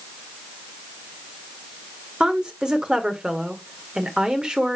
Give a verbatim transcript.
Hans is a clever fellow, and I am sure